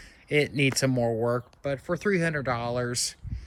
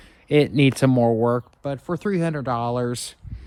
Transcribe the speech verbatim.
It needs some more work, but for three hundred dollars,